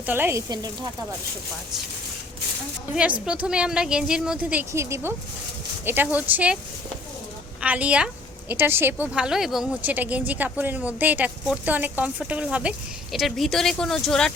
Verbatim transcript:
তলা elephant road Dhaka বারোশো পাঁচ। ভিউয়ার্স প্রথমে আমরা গেঞ্জির মধ্যে দেখিয়ে দিব, এটা হচ্ছে আলিয়া, এটার শেপও ভালো এবং হচ্ছে এটা গেঞ্জি কাপড়ের মধ্যে, এটা পরতে অনেক কমফোর্টেবল হবে। এটার ভিতরে কোনো জোড়া